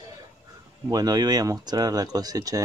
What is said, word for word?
Bueno, hoy voy a mostrar la cosecha